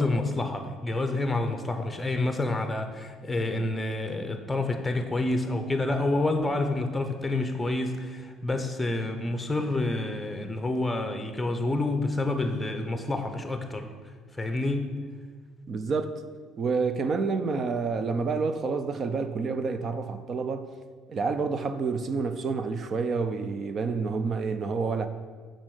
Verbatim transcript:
المصلحة، جواز قايم على المصلحة، مش قايم مثلا على آه، ان الطرف التاني كويس او كده. لا، هو والده عارف ان الطرف التاني مش كويس، بس آه، مصر آه، ان هو يجوزه له بسبب ال- المصلحة مش اكتر. فاهمني؟ بالظبط. وكمان لما لما بقى الواد خلاص دخل بقى الكليه وبدا يتعرف على الطلبه، العيال برضه حبوا يرسموا نفسهم عليه شويه ويبان ان هم ايه، ان هو ولا